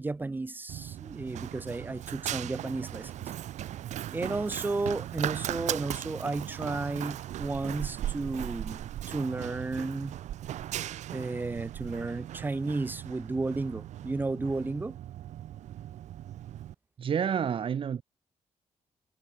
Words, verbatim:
Japanese uh, because I, I took some Japanese lessons. And also and also and also I tried once to to learn uh, to learn Chinese with Duolingo. You know Duolingo? Yeah, I know.